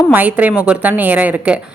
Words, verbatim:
மைத்ரே முகூர்த்தம் நேரம் இருக்குது.